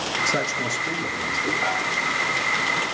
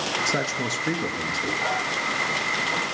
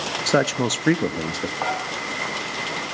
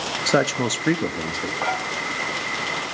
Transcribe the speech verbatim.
such most frequently.